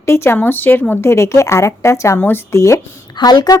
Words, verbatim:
চামচের মধ্যে রেখে আর একটা চামচ দিয়ে হালকা